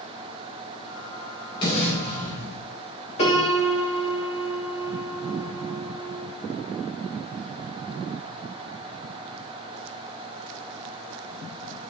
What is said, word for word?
(no speech)